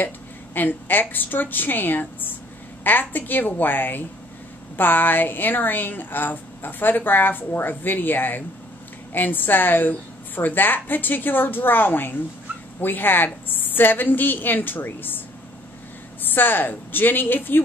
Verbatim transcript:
an extra chance at the giveaway by entering a, a photograph or a video. And so for that particular drawing, we had seventy entries. So, Jenny, if you